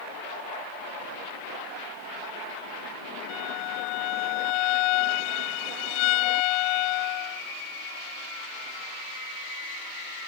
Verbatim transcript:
(no speech)